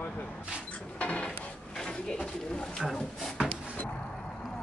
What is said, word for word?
Ah.